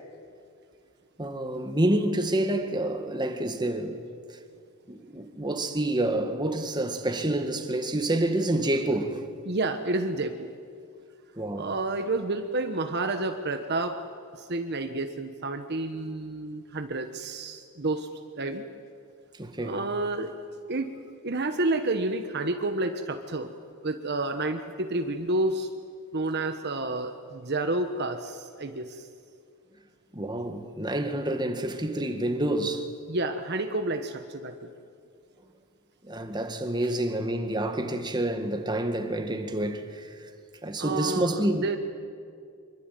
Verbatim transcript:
Uh, meaning to say, like, uh, like is there, what's the uh, what is uh, special in this place? You said it is in Jaipur. Yeah, it is in Jaipur. Wow. Uh, it was built by Maharaja Pratap Singh, I guess, in seventeen hundreds. Those time. Okay. Uh, it it has a like a unique honeycomb-like structure with uh, nine fifty-three windows known as uh, Jarokas, I guess. Wow. nine hundred fifty-three windows. Yeah, honeycomb-like structure that way. And that's amazing. I mean, the architecture and the time that went into it. And so this must Uh, be. there